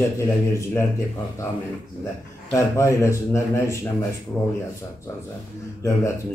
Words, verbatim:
Televericilər departamentində bərpa eləsinlər, nə işlə məşğul olacaqsan sən dövlətimizdə.